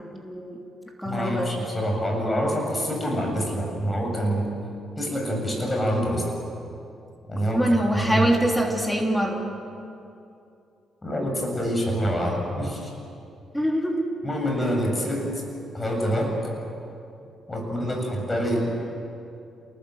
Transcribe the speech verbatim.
ما كان اعرفش بصراحة، اللي اعرفها قصته مع تسلا، ان هو كان تسلا كان بيشتغل عنده اصلا. يعني هو عموما هو كان. حاول تسعة وتسعين مرة. لا ما تصدقيش، الله اعلم. المهم ان انا اللي كسبت. هارد لك، واتمنى تحط لي